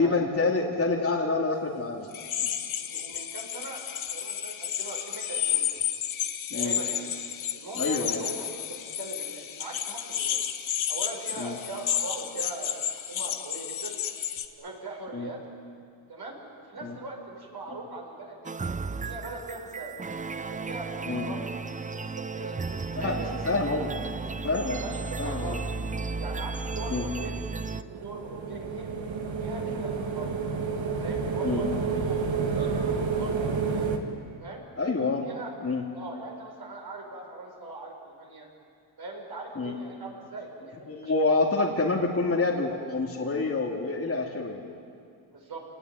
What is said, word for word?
تقريبا ثالث ثالث اعلى دوله ركبت معانا. من كام سنه؟ ألفين وعشرين. ايوه اولا فيها فيها خطوات فيها حكومه قويه جدا كمان فيها حريات تمام في نفس الوقت مش معروف عن البلد فيها بلد فيها فيها فاهم هو فاهم يعني عكس الدول ايوه اه يعني انت مثلا عارف بقى فرنسا وعارف المانيا فاهم انت عارف الدنيا هناك ازاي واعتقد كمان بتكون مليئه بالعنصريه والى اخره. بالظبط.